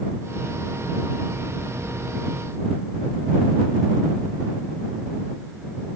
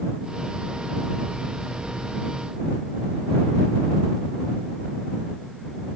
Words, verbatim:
(no speech)